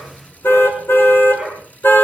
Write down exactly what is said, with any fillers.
(no speech)